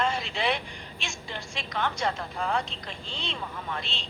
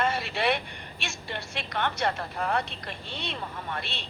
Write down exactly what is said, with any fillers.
हृदय इस डर से कांप जाता था कि कहीं महामारी